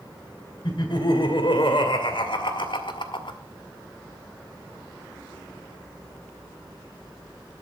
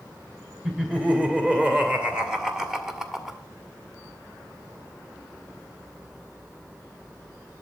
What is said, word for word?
(no speech)